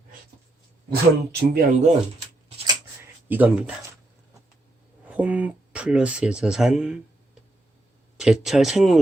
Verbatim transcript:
우선 준비한 건 이겁니다. 홈플러스에서 산 제철 생물